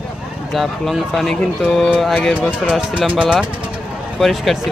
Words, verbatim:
জাফলং পানি কিন্তু আগের বছর আসছিলাম, বালা পরিষ্কার ছিল।